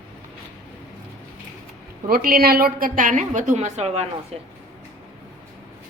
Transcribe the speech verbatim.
રોટલીના લોટ કરતાં આને વધુ મસળવાનો છે.